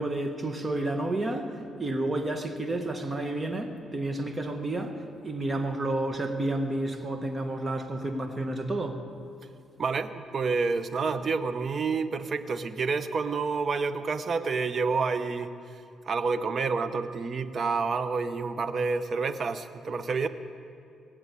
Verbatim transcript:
de Chuso y la novia, y luego ya si quieres la semana que viene te vienes a mi casa un día y miramos los Airbnbs cuando tengamos las confirmaciones de todo. Vale, pues nada, tío, por mí perfecto. Si quieres, cuando vaya a tu casa te llevo ahí algo de comer, una tortillita o algo y un par de cervezas. ¿Te parece bien?